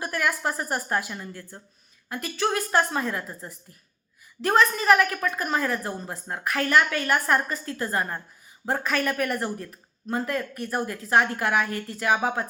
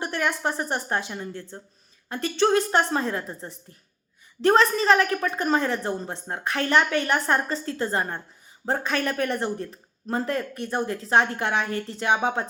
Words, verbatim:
कुठंतरी आसपासच असतं आशा नंदेचं, आणि ती चोवीस तास माहेरातच असते. दिवस निघाला की पटकन माहेरात जाऊन बसणार, खायला प्यायला सारखंच तिथं जाणार. बरं खायला प्यायला जाऊ देत म्हणताय की जाऊ दे, तिचा अधिकार आहे, तिच्या बापाचा